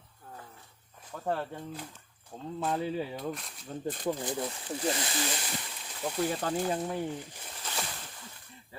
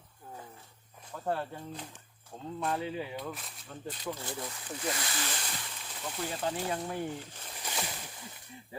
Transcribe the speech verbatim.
เพราะถ้ายังผมมาเรื่อยๆเดี๋ยวมันจะช่วงไหนเดี๋ยวคุยกันอีกทีก็คุยกันตอนนี้ยังไม่